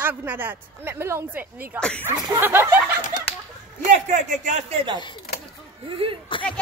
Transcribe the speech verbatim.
having that. I met my long set nigga. Yeah, girl, you can't say that.